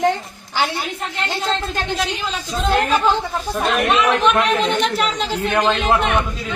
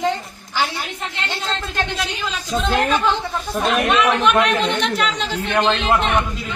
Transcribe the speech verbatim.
आणि सगळ्यांनी करायचं, त्याच्याकडे घ्यावं लागतं, बरोबर का भाऊ? चार नगरसेवक